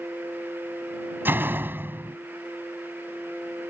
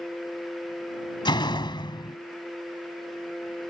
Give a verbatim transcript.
(no speech)